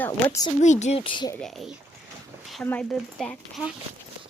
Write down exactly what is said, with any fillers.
What should we do today? I have my big backpack.